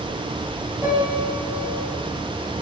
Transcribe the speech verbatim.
(no speech)